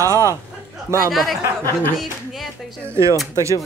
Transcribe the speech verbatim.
Aha, máma. To je dárek od nich, nie, takže... Jo, takže